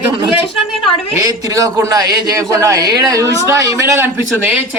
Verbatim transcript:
ఏ తిరగకుండా ఏ చేయకుండా ఏడ చూసినా ఈమెనే కనిపిస్తుంది. ఏ